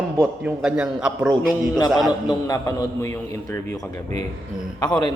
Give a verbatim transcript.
yung kanyang approach nung dito napanood, sa nung napanood mo yung interview kagabi. Mm. Ako rin